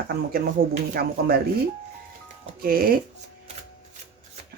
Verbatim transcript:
akan mungkin menghubungi kamu kembali. Oke.